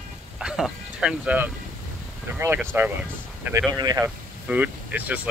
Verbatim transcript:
Um, turns out they're more like a Starbucks, and they don't really have food. It's just like